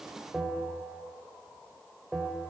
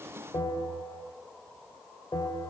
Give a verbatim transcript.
(no speech)